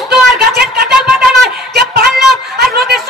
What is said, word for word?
তো আর গাছের কাঁঠাল পাতা নয় যে পারলাম আর নদীর